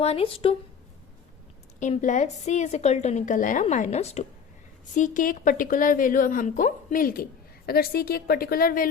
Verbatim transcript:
One is to implied C is equal to निकल आया minus two. सी की एक पर्टिकुलर वैल्यू अब हमको मिल गई। अगर सी की एक पर्टिकुलर वैल्यू